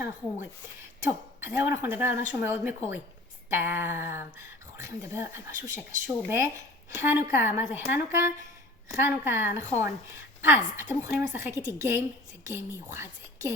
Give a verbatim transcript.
אנחנו אומרים. טוב, אז היום אנחנו נדבר על משהו מאוד מקורי. סתם. אנחנו הולכים לדבר על משהו שקשור בחנוכה. מה זה חנוכה? חנוכה, נכון. אז, אתם מוכנים לשחק איתי גיים? זה גיים מיוחד, זה גיים.